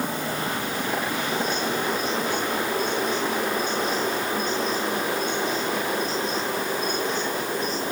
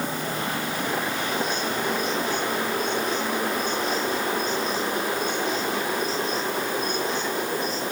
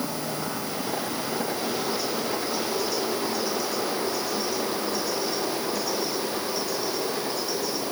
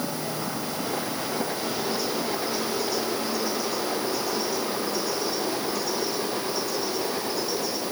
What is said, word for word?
(no speech)